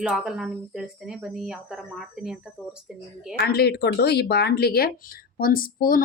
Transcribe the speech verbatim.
ಲಾಗಲ್ಲಿ ನಾನು ನಿಮ್ಗೆ ತಿಳಿಸ್ತೀನಿ. ಬನ್ನಿ ಯಾವ ಥರ ಮಾಡ್ತೀನಿ ಅಂತ ತೋರಿಸ್ತೀನಿ ನಿಮಗೆ. ಬಾಂಡ್ಲಿ ಇಟ್ಕೊಂಡು ಈ ಬಾಂಡ್ಲಿಗೆ ಒಂದು ಸ್ಪೂನ್